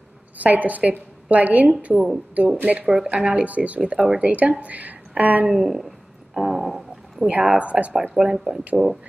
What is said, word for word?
Cytoscape plugin to do network analysis with our data. And uh, we have, as part of one point two,